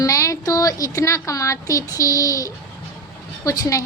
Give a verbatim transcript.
मैं तो इतना कमाती थी, कुछ नहीं।